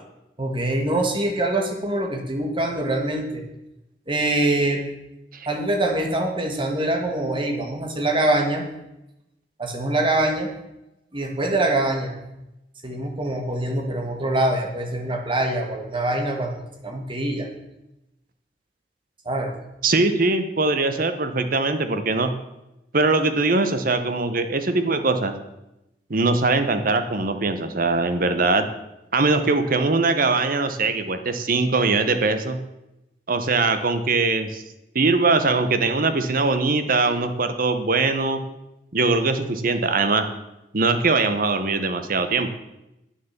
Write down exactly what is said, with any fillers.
Ok, no, sí, es que algo así como lo que estoy buscando realmente. Eh, Algo que también estamos pensando era como, hey, vamos a hacer la cabaña, hacemos la cabaña y después de la cabaña seguimos como jodiendo, pero en otro lado, ya puede ser una playa o alguna vaina cuando tengamos que ir ya, ¿sabes? Sí, sí, podría ser perfectamente, ¿por qué no? Pero lo que te digo es, o sea, como que ese tipo de cosas no salen tan caras como uno piensa. O sea, en verdad, a menos que busquemos una cabaña, no sé, que cueste cinco millones de pesos. O sea, con que sirva, o sea, con que tenga una piscina bonita, unos cuartos buenos, yo creo que es suficiente. Además, no es que vayamos a dormir demasiado tiempo.